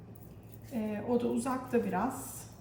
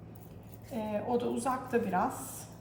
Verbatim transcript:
Ee, o da uzakta biraz.